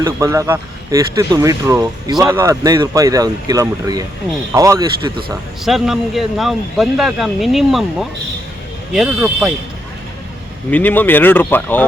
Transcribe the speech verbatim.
ಬಂದಾಗ ಎಷ್ಟಿತ್ತು ಮೀಟ್ರು, ಇವಾಗ ಹದಿನೈದು ರೂಪಾಯಿ ಇದೆ ಒಂದು ಕಿಲೋಮೀಟ್ರಿಗೆ. ಅವಾಗ ಎಷ್ಟಿತ್ತು ಸರ್? ಸರ್ ನಮಗೆ ನಾವು ಬಂದಾಗ ಮಿನಿಮಮ್ ಎರಡು ರೂಪಾಯಿ ಇತ್ತು. ಮಿನಿಮಮ್ ಎರಡು ರೂಪಾಯಿ